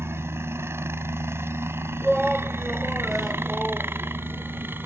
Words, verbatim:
Drop your